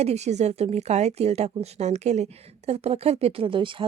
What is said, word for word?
दिवशी जर तुम्ही काळे तीळ टाकून स्नान केले तर प्रखर पितृदोष हा